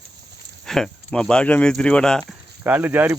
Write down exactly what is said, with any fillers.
మా భాషా మేస్త్రి కూడా కాళ్ళు జారి